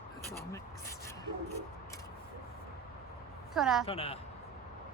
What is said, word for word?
That's all mixed. Kona. Kona.